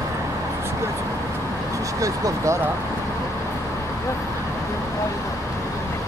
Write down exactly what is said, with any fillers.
Wszystko jest, wszystko jest w dara.